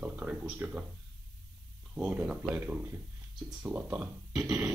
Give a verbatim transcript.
telkkarin kuski, joka H D-nä Blade Runnerin, sitten se lataa